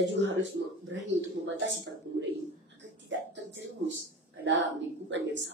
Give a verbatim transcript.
juga harus berani untuk membatasi para pemuda ini agar tidak terjerumus ke dalam lingkungan yang salah.